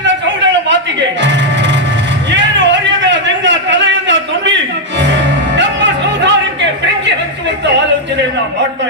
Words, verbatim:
ಗೌಡನ ಮಾತಿಗೆ ಏನು ಅರಿಯದ ನಿನ್ನ ತಲೆಯನ್ನ ತುಂಬಿ ನಮ್ಮ ಸಂಸಾರಕ್ಕೆ ಬೆಂಕಿ ಹಚ್ಚುವಂತ ಆಲೋಚನೆಯನ್ನ ಮಾಡ್ತಾ